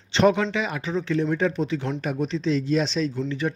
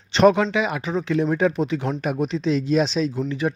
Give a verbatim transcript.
ছ ঘন্টায় আঠারো কিলোমিটার প্রতি ঘন্টা গতিতে এগিয়ে আসা এই ঘূর্ণিঝড়